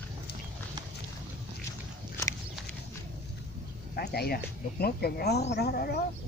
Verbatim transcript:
Cá chạy nè, đục nước cho đó đó đó đó.